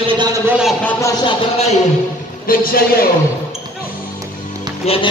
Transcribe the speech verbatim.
Pegang bola, Papa Syah Pengai dan Sayo.